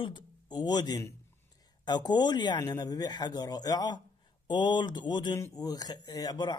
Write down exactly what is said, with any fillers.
wooden. a cool يعني أنا ببيع حاجة رائعة. old wooden عبارة